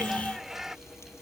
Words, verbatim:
(no speech)